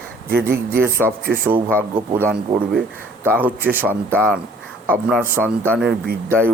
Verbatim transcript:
যেদিক দিয়ে সবচেয়ে সৌভাগ্য প্রদান করবে তা হচ্ছে সন্তান। আপনার সন্তানের বিদ্যায়